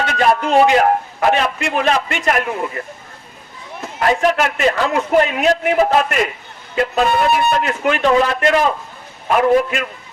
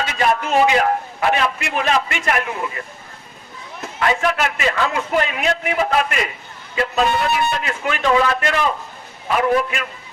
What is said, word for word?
जादू हो गया, अरे अब भी बोला अब भी चालू हो गया। ऐसा करते हम उसको अहमियत नहीं बताते कि पंद्रह दिन तक इसको ही दौड़ाते रहो और वो फिर